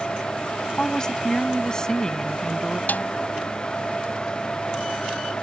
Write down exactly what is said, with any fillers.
Or was it merely the singing in Pandora?